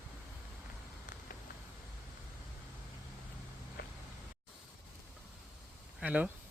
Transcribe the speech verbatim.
hello